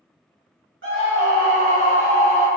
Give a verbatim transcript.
(no speech)